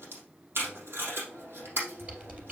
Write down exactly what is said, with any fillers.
(no speech)